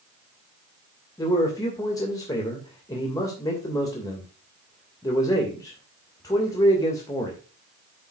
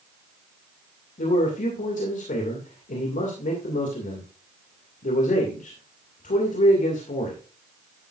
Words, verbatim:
There were a few points in his favor, and he must make the most of them. There was age, twenty-three against forty.